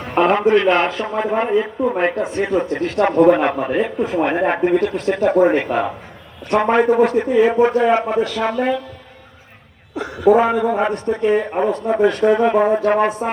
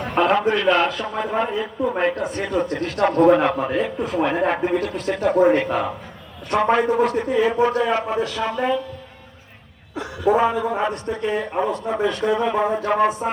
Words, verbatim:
আলহামদুলিল্লাহ সময় একটু মাইকটা সেট হচ্ছে, ডিস্টার্ব হবে না আপনাদের, একটু সময় নেন, এক দুই মিনিট একটু সেটটা করে দেখলাম। সম্মানিত উপস্থিতি, এ পর্যায়ে আপনাদের সামনে কোরআন এবং হাদিস থেকে আলোচনা পেশ করবে বড় জামাত